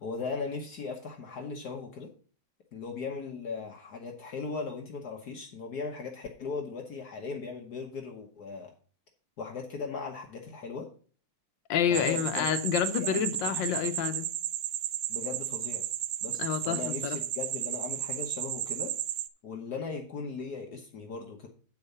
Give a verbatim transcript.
هو ده انا نفسي افتح محل شبهه كده، اللي هو بيعمل آه، حاجات حلوه. لو انت ما تعرفيش ان هو بيعمل حاجات حلوه دلوقتي حاليا، بيعمل برجر و- وحاجات كده مع الحاجات الحلوه. ايوه فانا ايوه، بجد آه، جربت البرجر يعني بتاعه حلو قوي فعلا. بجد فظيع. هو بس تحفه فانا نفسي الصراحه. بجد ان انا اعمل حاجه شبهه كده، واللي انا يكون ليا اسمي برضو كده.